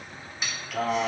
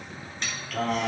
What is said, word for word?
Uh,